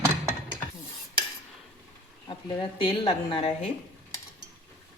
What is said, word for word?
आपल्याला तेल लागणार आहे.